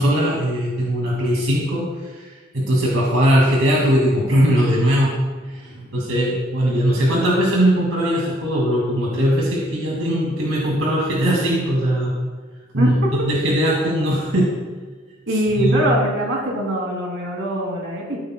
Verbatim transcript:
consola, eh, tengo una Play cinco, entonces para jugar al G T A tuve que comprármelo de nuevo. Entonces, bueno, ya no sé cuántas veces me he comprado yo ese juego, pero como tres veces que ya tengo que me he comprado el G T A cinco, o sea, un montón de G T A tengo. ¿Y no Sí. lo reclamaste cuando lo regaló la Epic?